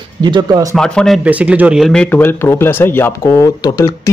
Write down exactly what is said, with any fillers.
ये जो स्मार्टफोन है बेसिकली जो Realme ट्वेल्व Pro Plus है, ये आपको टोटल